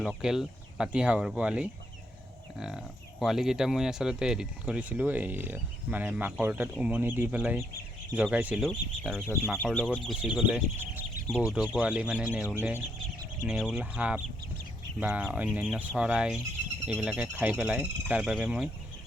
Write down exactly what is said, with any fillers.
Local পাতিহাঁহৰ পোৱালি পোৱালিকেইটা মই আচলতে এডিট কৰিছিলোঁ এই মানে মাকৰ তাত উমনি দি পেলাই জগাইছিলোঁ। তাৰপিছত মাকৰ লগত গুচি গ'লে বহুতো পোৱালি মানে নেউলে নেউল সাপ বা অন্যান্য চৰাই এইবিলাকে খাই পেলাই, তাৰ বাবে মই